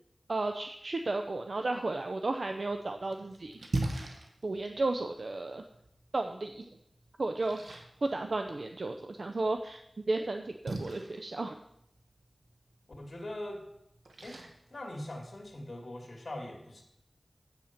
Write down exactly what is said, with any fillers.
呃去去德国，然后再回来，我都还没有找到自己读研究所的动力，可我就不打算读研究所，想说直接申请德国的学校。我觉得，哎，那你想申请德国学校也不是